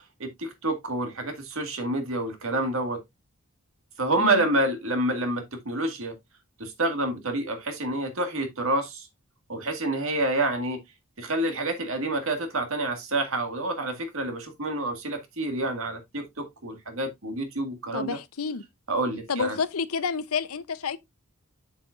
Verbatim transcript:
التيك توك والحاجات السوشيال ميديا والكلام دوّة، فهُم لمّا لمّا لمّا التكنولوجيا تُستخدم بطريقة بحيث إن هي تُحيي التراث، وبحيث إن هي يعني تخلّي الحاجات القديمة كده تطلع تاني على الساحة، ودوّة على فكرة اللي باشوف منّه أمثلة كتير يعني على التيك توك والحاجات واليوتيوب والكلام طب ده. احكِ لي، هاقول لِك طب يعني اوصف لي كده مثال أنت شايفه